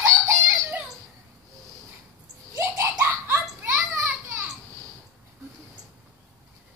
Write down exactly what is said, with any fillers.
Help me, Andrew! You did the umbrella again!